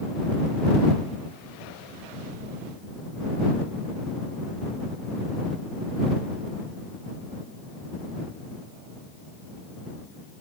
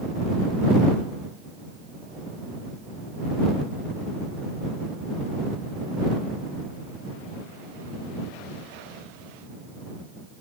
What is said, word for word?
(no speech)